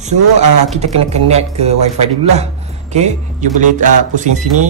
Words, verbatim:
So uh, kita kena connect ke wifi dulu lah. Okay, you boleh uh, pusing sini.